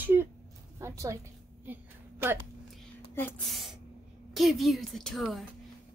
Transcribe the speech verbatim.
shoot. That's like, but let's give you the tour.